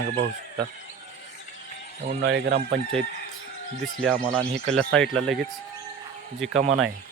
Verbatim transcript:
बघू शकता उन्हाळी ग्रामपंचायत दिसली आम्हाला आणि इकडल्या साईडला लगेच जी कमान आहे